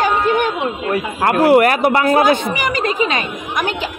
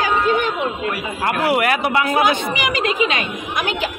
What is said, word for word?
আমি কিভাবে বলবো? আপু এত বাংলাদেশ আমি দেখি নাই, আমি